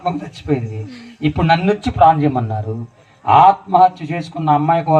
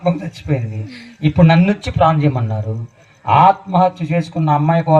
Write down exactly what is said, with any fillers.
చచ్చిపోయింది. ఇప్పుడు నన్ను వచ్చి ప్రాణం చేయమన్నారు. ఆత్మహత్య చేసుకున్న అమ్మాయికి